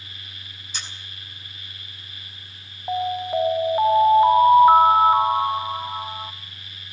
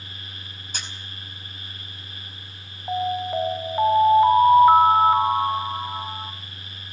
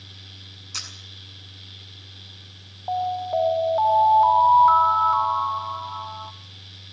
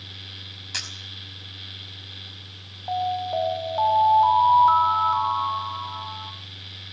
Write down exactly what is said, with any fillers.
(no speech)